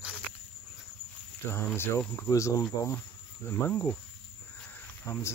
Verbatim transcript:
Da haben sie auch einen größeren Baum, Mango haben sie.